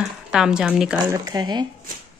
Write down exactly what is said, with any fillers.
तामझाम निकाल रखा है।